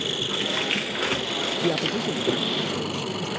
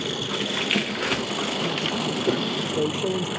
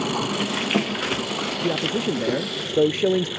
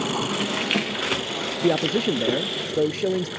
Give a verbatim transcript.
The opposition there, though showing